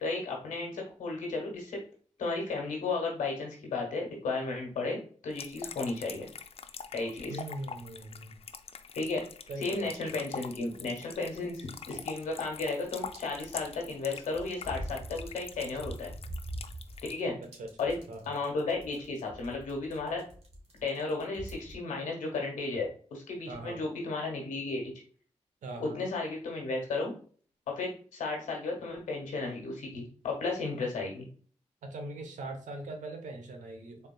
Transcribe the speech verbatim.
तो एक अपने एंड से खोल के चलो, जिससे तुम्हारी फैमिली को अगर बाई चांस की बात है रिक्वायरमेंट पड़े तो ये चीज़ होनी चाहिए, है ये चीज़। ठीक है, same national pension scheme, national pension scheme का काम क्या रहेगा, तुम चालीस साल तक इन्वेस्ट करो, ये साठ साल तक उसका एक टेन्योर होता है। ठीक है, और एक अमाउंट होता है एज के हिसाब से, मतलब जो भी तुम्हारा टेन्योर होगा ना, जैसे सिक्सटी माइनस जो करंट एज है उसके बीच में जो भी तुम्हारा निकलेगी एज, उतने साल की तुम इन्वेस्ट करो और फिर साठ साल के बाद तुम्हें पेंशन आएगी उसी की, और प्लस इंटरेस्ट आएगी। अच्छा, मतलब कि साठ साल के बाद पहले पेंशन आएगी।